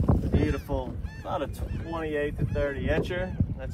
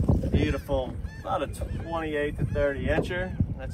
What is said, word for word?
Beautiful, about a twenty-eight to thirty incher.